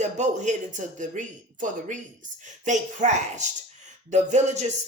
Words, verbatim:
The boat headed to the reed for the reeds. They crashed. The villagers